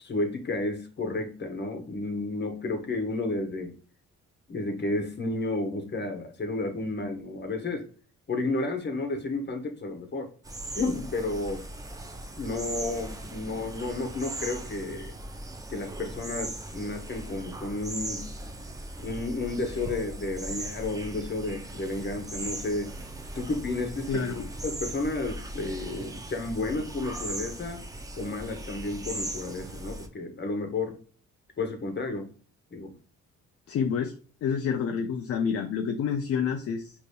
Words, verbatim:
su ética es correcta, ¿no? No creo que uno desde, desde que es niño busca hacer algún mal, ¿no? A veces por ignorancia, ¿no? De ser infante, pues a lo mejor, pero no, no, no, no, no creo que, que las personas nazcan con, con un, un, un deseo de, de dañar o un deseo de, de venganza, no sé. ¿Tú qué opinas? Claro. ¿Las personas eh, sean buenas por naturaleza o malas también por naturaleza, ¿no? Porque a lo mejor puede ser el contrario, digo. Sí, pues, eso es cierto, Carlitos. O sea, mira, lo que tú mencionas es